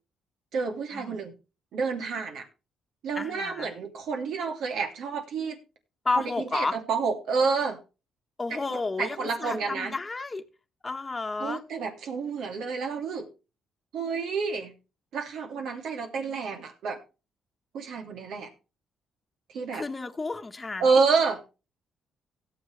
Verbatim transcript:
เจอผู้ชายคนหนึ่งเดินผ่านอะแล้วอะฮหน้าเหมือะ นคนที่เราเคยแอบชอบที่ ป. หก เหรอ? Polytechnic ตอน ป. หก เออ แตโอ้โ่ฮ คน แต่คนละยังอุตส่คาหน์จนกันนะ ำได้ อะฮเออ ะ แต่แบบทรงเหมือนเลย แล้วเรารู้สึก เฮ้ย แล้วครั้ง วันนั้นใจเราเต้นแรงอะ แบบผู้ชายคนเนี้ยแหละ ที่แบคบ ือเนื้อคู่ของฉัเอน อ